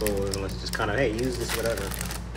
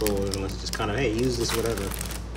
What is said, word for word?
with just kind of, hey, use this, whatever.